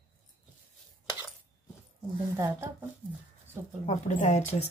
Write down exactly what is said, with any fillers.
ఉడికిన తర్వాత అప్పుడు సూపులు అప్పుడు తయారు చేసుకోవాలి.